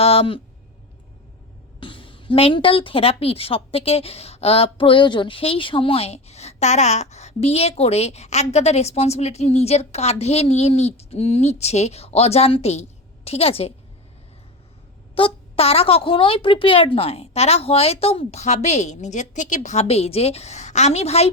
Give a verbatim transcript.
Mental থেরাপির সব থেকে প্রয়োজন, সেই সময়ে তারা বিয়ে করে একগাদা রেসপন্সিবিলিটি নিজের কাঁধে নিয়ে নিচ্ছে অজান্তেই, ঠিক আছে? তো তারা কখনোই প্রিপেয়ার্ড নয়। তারা হয়তো ভাবে, নিজের থেকে ভাবে যে আমি ভাই